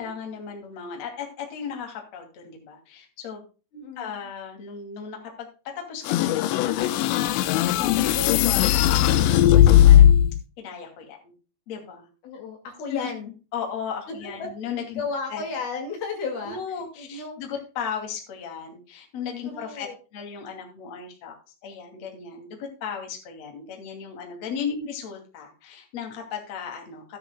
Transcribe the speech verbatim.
Kailangan naman bumangon at et eto yung nakaka-proud dun 'di ba? So, Mm. ah, nung nung nakapag patapos ko naman kasi parang kinaya ko 'yan, 'di ba? Oo, ako So nag 'yan. oo, ako 'yan nung naging Gawa ko professional 'yan, 'di ba? oo, Y yung dugo't pawis ko 'yan. Nung naging True. professional yung anak mo, ay shocks, ayan ganyan, dugo't pawis ko 'yan, ganyan yung ano, ganyan yung resulta ng kapagka ano, kap